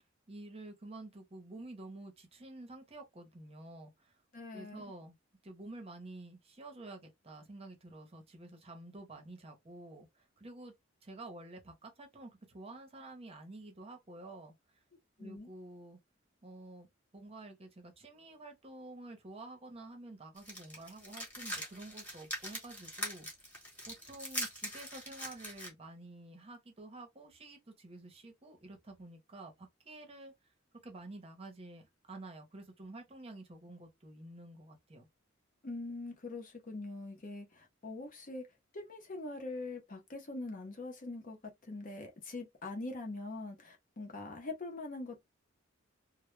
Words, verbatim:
일을 그만두고 몸이 너무 지친 상태였거든요. 네. 그래서 이제 '몸을 많이 쉬어 줘야겠다.' 생각이 들어서 집에서 잠도 많이 자고 그리고 제가 원래 바깥 활동을 그렇게 좋아하는 사람이 아니기도 하고요. 음. 그리고 어 뭔가 이렇게 제가 취미 활동을 좋아하거나 하면 나가서 뭔가를 하고 할 텐데 그런 것도 없고 해 가지고 보통 집에서 생활을 많이 하기도 하고 쉬기도 집에서 쉬고 이렇다 보니까 밖에를 그렇게 많이 나가지 않아요. 그래서 좀 활동량이 적은 것도 있는 것 같아요. 음 그러시군요. 이게 어 혹시 취미 생활을 밖에서는 안 좋아하시는 것 같은데 집 안이라면 뭔가 해볼 만한 것